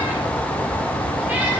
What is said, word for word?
(no speech)